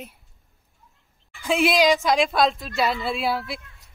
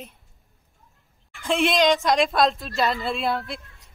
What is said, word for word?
ये सारे फालतू जानवर यहाँ पे